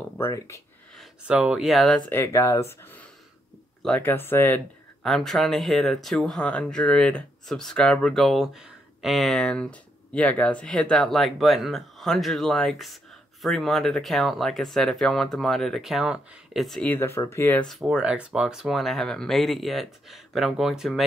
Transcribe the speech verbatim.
break. So yeah, that's it, guys. Like I said, I'm trying to hit a two hundred subscriber goal, and yeah, guys, hit that like button. one hundred likes, free modded account. Like I said, if y'all want the modded account, it's either for P S four, Xbox One. I haven't made it yet, but I'm going to make